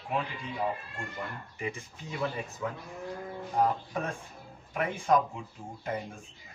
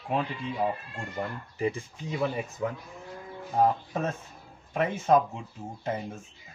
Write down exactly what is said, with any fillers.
quantity of good one, that is P one X one, uh, plus price of good two times